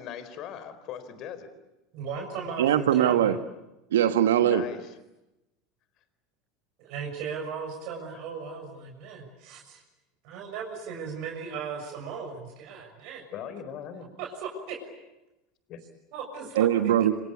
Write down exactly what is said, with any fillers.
Nice drive across the desert. One from and from L A. Yeah, from L A. Nice. And Kev, I was telling, oh, I was like, man, I ain't never seen as many uh, Samoans. God damn. Well, you know, I don't know. Yes. Oh, hey, brother.